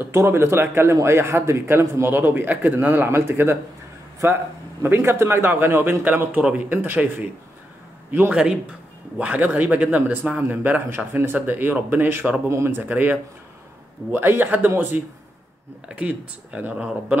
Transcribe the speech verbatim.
التراب اللي طلع اتكلم واي حد بيتكلم في الموضوع ده وبيأكد ان انا اللي عملت كده. فما بين كابتن مجدي عبد الغني وما بين كلام الترابي انت شايف ايه؟ يوم غريب وحاجات غريبه جدا بنسمعها من امبارح مش عارفين نصدق ايه. ربنا يشفي يا رب مؤمن زكريا واي حد مؤذي اكيد يعني ربنا